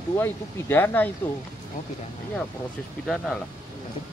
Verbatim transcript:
Dua itu pidana itu. Oh, pidana. Iya, proses pidana lah.